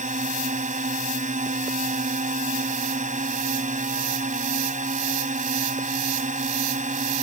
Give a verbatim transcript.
(no speech)